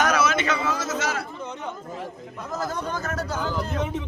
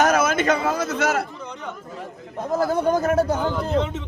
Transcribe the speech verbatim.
Sara, wani kama mangga tu Sara. Bapa lagi mau kemana kereta tu?